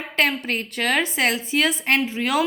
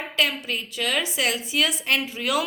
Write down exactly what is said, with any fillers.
temperature Celsius and Rheum